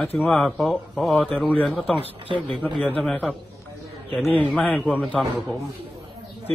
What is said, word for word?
หมายถึงว่าพอพอแต่โรงเรียนก็ต้องเช็คเด็กนักเรียนใช่ไหมครับแต่นี่ไม่ให้ความเป็นธรรมกับผม